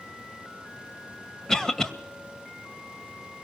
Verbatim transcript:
(no speech)